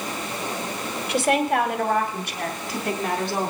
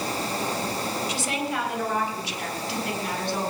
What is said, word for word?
She sank down in a rocking chair to think matters over.